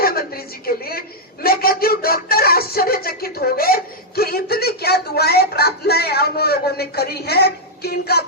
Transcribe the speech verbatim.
मुख्यमंत्री जी के लिए मैं कहती हूँ डॉक्टर आश्चर्यचकित हो गए कि इतनी क्या दुआएं प्रार्थनाएं हम लोगों ने करी है कि इनका